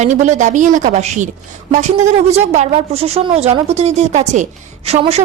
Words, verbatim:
বলে দাবি এলাকাবাসীর। বাসিন্দাদের অভিযোগ, বারবার প্রশাসন ও জনপ্রতিনিধিদের কাছে সমস্যা